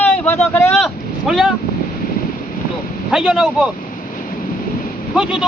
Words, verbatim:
વાતો કરે બોલ્યા થઈ ગયો ને ઉભો શું થયું